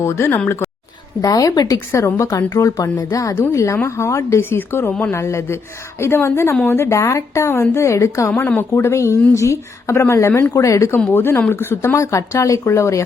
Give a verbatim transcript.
போது நம்மளுக்கு டயபெட்டிக்ஸை ரொம்ப கண்ட்ரோல் பண்ணுது. அதுவும் இல்லாமல் ஹார்ட் டிசீஸ்க்கு ரொம்ப நல்லது. இதை வந்து நம்ம வந்து டைரெக்டாக வந்து எடுக்காமல் நம்ம கூடவே இஞ்சி அப்புறமா லெமன் கூட எடுக்கும்போது நம்மளுக்கு சுத்தமாக கற்றாழைக்குள்ள ஒரு